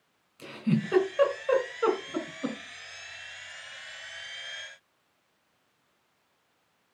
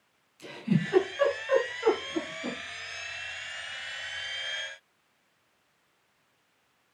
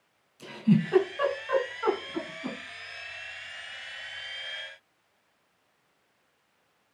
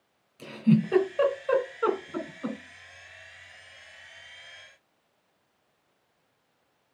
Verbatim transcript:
(no speech)